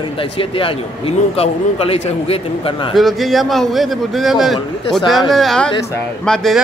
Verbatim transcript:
treinta y siete años y nunca, nunca le eché juguete, nunca nada. ¿Pero qué llama juguete? Usted habla, usted habla de ah, material.